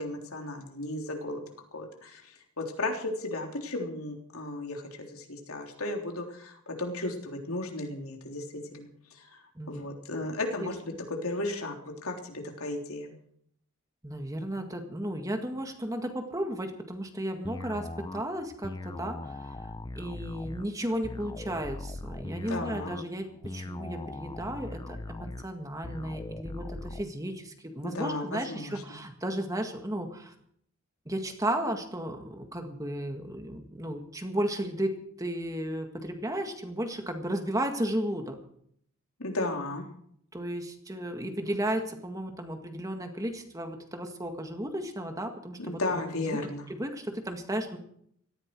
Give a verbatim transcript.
эмоционально, не из-за голода какого-то. Вот спрашивать себя: а почему а, я хочу это съесть, а что я буду потом чувствовать, нужно ли мне это действительно. Вот. э, Это может быть такой первый шаг. Вот как тебе такая идея? Наверное, это, ну, я думаю, что надо попробовать, потому что я много раз пыталась как-то, да, и ничего не получается. Я не знаю даже, я, почему я переедаю, это эмоциональное или вот это физически. Да, Возможно, знаешь, еще возможно. даже, знаешь, ну, я читала, что как бы, ну, чем больше еды ты потребляешь, тем больше как бы разбивается желудок. Да, То есть, э, и выделяется, по-моему, там определенное количество вот этого сока желудочного, да, потому что вот да, он желудок верно. привык, что ты там считаешь, ну,